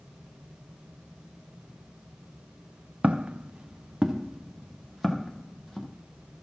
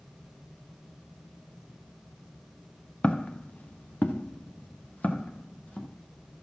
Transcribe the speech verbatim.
(no speech)